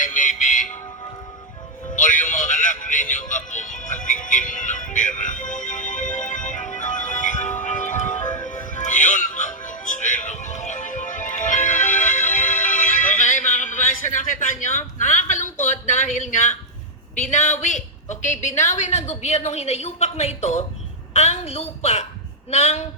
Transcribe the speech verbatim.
maybe, or yung mga anak ninyo ako makatikim ng pera. Yun ang konsuelo ko. Okay, mga kababayan, nakita nyo? Nakakalungkot dahil nga binawi, okay, binawi ng gobyernong hinayupak na ito ang lupa ng